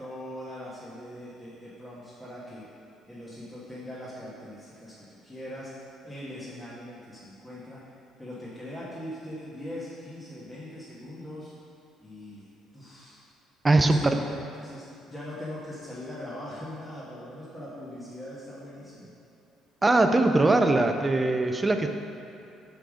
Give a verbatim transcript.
toda la serie de, de, de prompts para que el osito tenga las características que tú quieras, el escenario en el que se encuentra, pero te crea clips de diez, quince, veinte segundos y... Uf, ah, es súper. Ya no tengo que salir a grabar nada, por lo menos para publicidad está buenísimo. Ah, tengo que probarla. Eh, yo la que